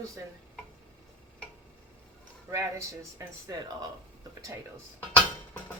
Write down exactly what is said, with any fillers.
using radishes instead of the potatoes.